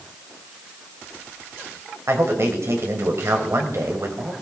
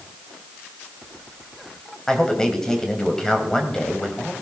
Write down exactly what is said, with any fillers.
I hope it may be taken into account one day with all